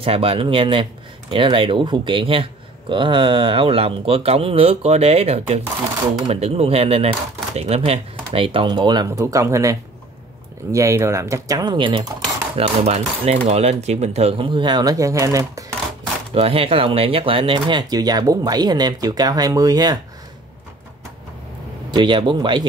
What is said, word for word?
xài bền lắm nha anh em. Vậy nó đầy đủ phụ kiện ha, có áo lồng, có cống nước, có đế rồi cho con của mình đứng luôn ha anh em, tiện lắm ha. Này toàn bộ làm thủ công ha anh em, dây rồi làm chắc chắn lắm nha anh em. Lồng này bền, anh em ngồi lên chuyện bình thường không hư hao nó ha anh em. Rồi ha, cái lồng này nhắc lại anh em ha, chiều dài bốn mươi bảy anh em, chiều cao hai mươi ha, chiều dài bốn mươi bảy.